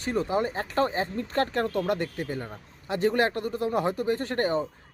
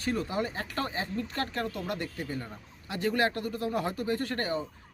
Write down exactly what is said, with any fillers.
ছিল তাহলে একটাও অ্যাডমিট কার্ড কেন তোমরা দেখতে পেলে না? আর যেগুলো একটা দুটো তোমরা হয়তো পেয়েছো সেটা